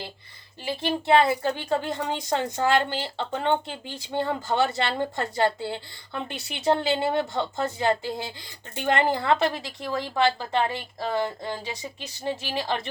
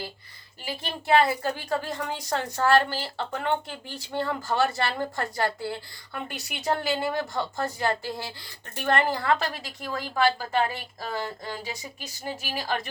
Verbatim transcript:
लेकिन क्या है, कभी कभी हम इस संसार में अपनों के बीच में हम भंवर जाल में फंस जाते हैं, हम डिसीजन लेने में फंस जाते हैं। तो डिवाइन यहाँ पर भी देखिए वही बात बता रहे, जैसे कृष्ण जी ने अर्जुन